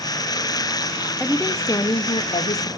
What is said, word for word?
Evidence journey hold every